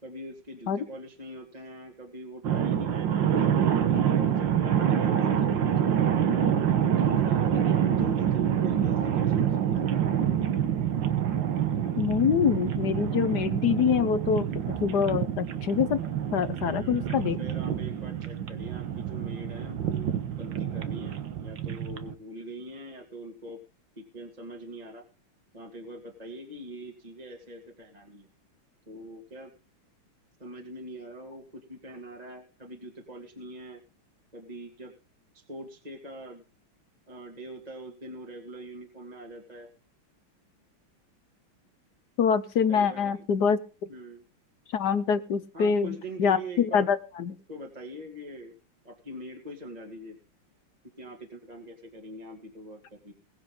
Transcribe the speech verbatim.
कभी उसके जूते और पॉलिश नहीं होते हैं, कभी वो टायर नहीं नए नए होते हैं, कभी उसमें इंजन में कोई प्रॉब्लम आ जाती है। तो ऐसे कैसे हो सकता है? नहीं, मेरी जो मेड दीदी है वो तो सुबह अच्छे से सब सा- सारा कुछ उसका तो देख। फिर आप एक बार चेक करिए, आपकी जो मेड है वो गलती कर रही है, या तो वो भूल गई हैं या तो उनको सीक्वेंस समझ नहीं आ रहा। तो आप एक बार बताइए कि ये चीज़ें ऐसे ऐसे पहनानी है। तो क्या समझ में नहीं आ रहा, वो कुछ भी पहना रहा है, कभी जूते पॉलिश नहीं है, कभी जब स्पोर्ट्स डे का डे होता है उस दिन वो रेगुलर यूनिफॉर्म में आ जाता है। तो अब से कई मैं बार सुबह से हम्म शाम तक उस पे हाँ, कुछ दिन के लिए ज्यादा से एक बार ज्यादा ध्यान दूँ। उसको बताइए कि आपकी मेड को ही समझा दीजिए, क्योंकि आप इतना काम कैसे करेंगे, आप भी तो वर्क कर रही है।